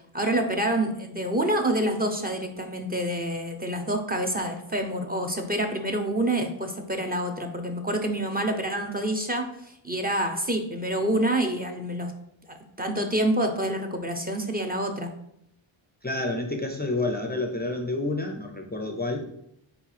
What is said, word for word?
¿Ahora lo operaron de una o de las dos ya directamente, de, de las dos cabezas del fémur? ¿O se opera primero una y después se opera la otra? Porque me acuerdo que mi mamá le operaron rodilla y era así, primero una y al menos tanto tiempo después de la recuperación sería la otra. Claro, en este caso igual, ahora lo operaron de una, no recuerdo cuál,